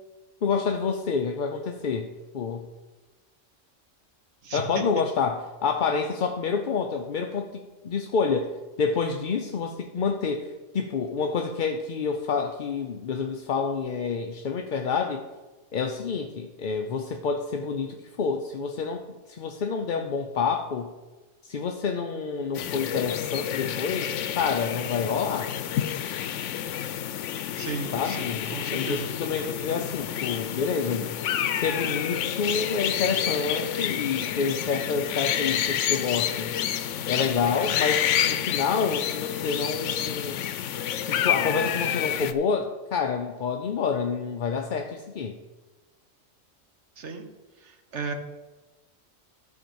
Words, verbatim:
não gostar de você, o que é que vai acontecer? Tipo, ela pode não gostar. A aparência é só o primeiro ponto, é o primeiro ponto de, de escolha. Depois disso, você tem que manter. Tipo, uma coisa que, é, que, eu falo, que meus amigos falam e é extremamente verdade é o seguinte: é, você pode ser bonito o que for. Se você não, se você não der um bom papo, se você não, não for interessante depois, cara, não vai rolar. Sim, sabe? Sim. Eu também vou dizer assim, tipo, beleza. Ser bonito é interessante e ter certas características que eu gosto é legal, mas no final, se você não. Se a conversa com você não for boa, cara, pode ir embora, não vai dar certo isso aqui. Sim. É,